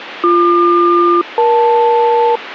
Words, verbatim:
(no speech)